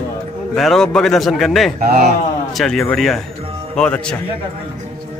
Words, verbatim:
भैरव बाबा के दर्शन करने। हाँ। चलिए बढ़िया है, बहुत अच्छा।